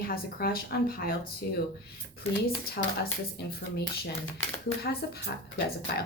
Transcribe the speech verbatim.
has a crush on pile two. Please tell us this information. Who has a pile? Who has a pile?